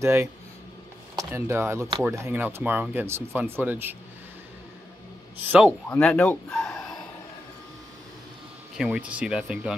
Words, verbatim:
day, and uh, I look forward to hanging out tomorrow and getting some fun footage. So, on that note, can't wait to see that thing done.